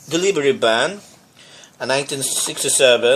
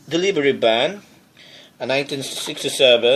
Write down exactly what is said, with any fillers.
Delivery Van, nineteen sixty-seven.